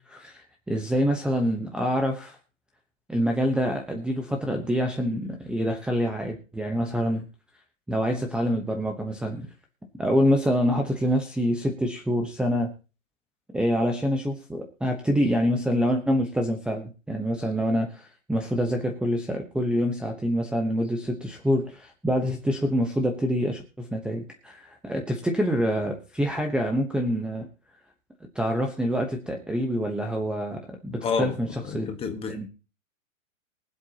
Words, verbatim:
إزاي مثلًا أعرف المجال ده أدّي له فترة قد إيه عشان يدخّل لي عائد؟ يعني مثلًا لو عايز أتعلّم البرمجة مثلًا، أقول مثلًا أنا حاطط لنفسي ست شهور، سَنة، آآ علشان أشوف هابتدي يعني مثلًا لو أنا ملتزم فعلًا، يعني مثلًا لو أنا المفروض أذاكر كل س كل يوم ساعتين مثلًا لمدة ست شهور، بعد ست شهور المفروض أبتدي أشوف نتايج. آآ تفتكر آه، في حاجة ممكن آه، تعرّفني الوقت التقريبي والّا هو بتختلف من آه، شخص أنت بت بت للتاني؟